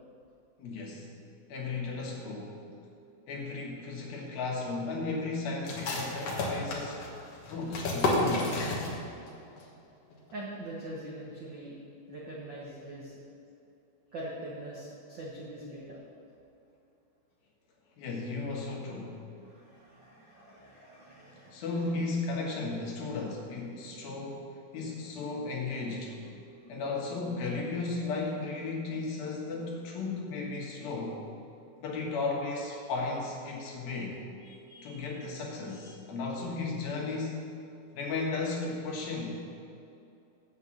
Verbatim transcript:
Yes, every telescope, every physical classroom, and every scientific project traces roots in astronomy. And the church eventually recognized his correctness centuries later. Yes, you are so true. So his connection with the students is so is so engaged. And also Galileo's life really teaches us that truth may be slow, but it always finds its way to get the success. And also his journeys remind us to question